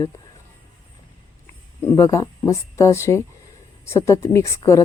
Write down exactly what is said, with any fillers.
बघा मस्त असे सतत मिक्स करत